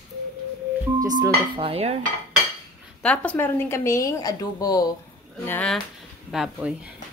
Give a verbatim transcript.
Just low the fire. Tapos meron din kaming adobo na baboy.